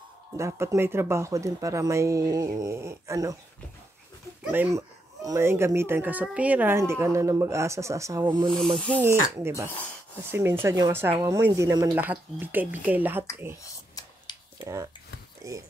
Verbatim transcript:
Dapat may trabaho din para may ano, may may gamitan ka sa pera, hindi ka na, na mag-asa sa asawa mo na manghingi, 'di ba? Kasi minsan yung asawa mo hindi naman lahat bigay-bigay lahat eh. Kaya,